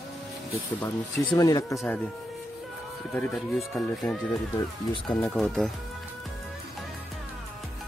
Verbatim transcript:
देखते बाद में शीशे में नहीं लगता शायद, ये इधर इधर यूज कर लेते हैं जिधर इधर यूज करने का होता है।